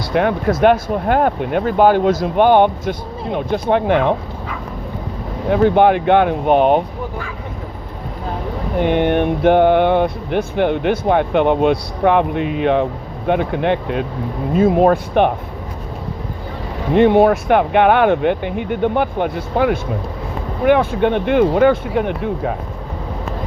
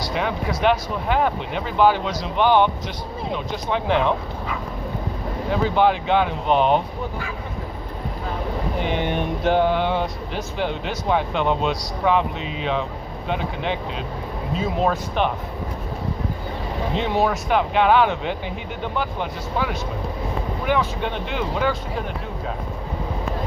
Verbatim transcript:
Stand, because that's what happened. Everybody was involved, just you know, just like now. Everybody got involved, and uh, this this white fella was probably uh, better connected, knew more stuff, knew more stuff, got out of it, and he did the mudfloods as punishment. What else you gonna do? What else you gonna do, guys?